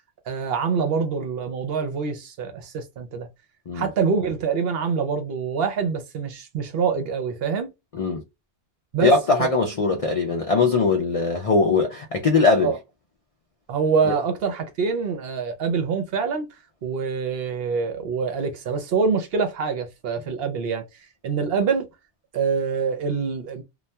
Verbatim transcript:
آه، عامله برضو الموضوع الفويس اسيستنت ده. مم. حتى جوجل تقريبا عامله برضو واحد، بس مش مش رائج قوي، فاهم؟ مم. دي اكتر بس حاجه مشهوره تقريبا، امازون وال هو هو- اكيد الابل. اه هو اكتر حاجتين آه، ابل هوم فعلا و... واليكسا. بس هو المشكله في حاجه في, في الابل، يعني ان الابل آه، ال...